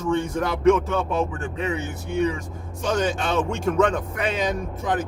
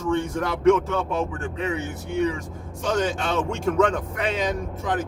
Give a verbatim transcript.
that I built up over the various years so that uh, we can run a fan, try to